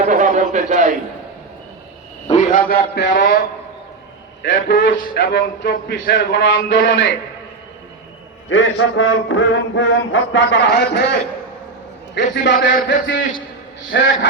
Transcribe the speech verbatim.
কথা বলতে চাই, দুই হাজার তেরো একুশ এবং চব্বিশের গণ আন্দোলনে যে সকল খুন গুম হত্যা করা হয়েছে, ফ্যাসিবাদের ফ্যাসিস্ট শেখ